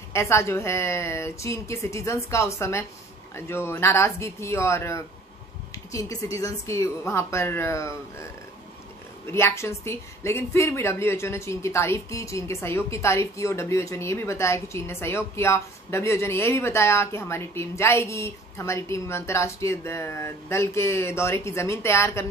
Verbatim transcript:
ऐसा जो है चीन के सिटीजन्स का उस समय जो नाराजगी थी और चीन के सिटीजन्स की वहां पर रिएक्शंस थी। लेकिन फिर भी डब्ल्यू एच ओ ने चीन की तारीफ की, चीन के सहयोग की तारीफ की और डब्ल्यू एच ओ ने यह भी बताया कि चीन ने सहयोग किया। डब्ल्यू एच ओ ने यह भी बताया कि हमारी टीम जाएगी, हमारी टीम अंतर्राष्ट्रीय दल के दौरे की जमीन तैयार करने